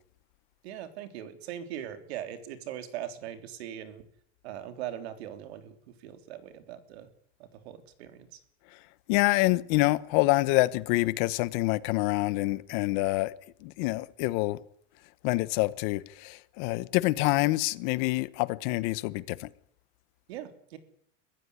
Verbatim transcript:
Yeah, thank you. Same here. Yeah, it's it's always fascinating to see, and uh, I'm glad I'm not the only one who, who feels that way about the about the whole experience. Yeah, and you know, hold on to that degree because something might come around and and uh, you know it will lend itself to uh, different times. Maybe opportunities will be different. Yeah, yeah.